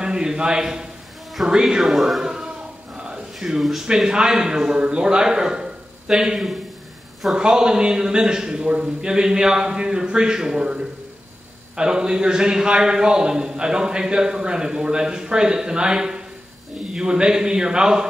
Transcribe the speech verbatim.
tonight to read your word, uh, to spend time in your word. Lord, I thank you for calling me into the ministry, Lord, and giving me the opportunity to preach your word. I don't believe there's any higher calling. I don't take that for granted, Lord. I just pray that tonight you would make me your mouthpiece.